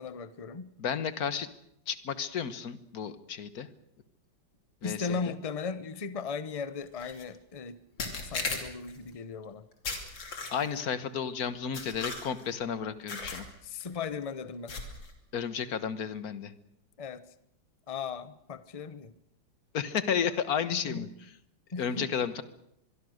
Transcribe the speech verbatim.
bırakıyorum. Benle karşı çıkmak istiyor musun bu şeyde? İstemem muhtemelen. Yüksek bir aynı yerde, aynı e, sayfada oluruz gibi geliyor bana. Aynı sayfada olacağımızı umut ederek komple sana bırakıyorum şu an. Spider-Man dedim ben. Örümcek Adam dedim ben de. Evet. Aa, farklı şeyler mi diyeyim? Aynı şey mi? Örümcek Adam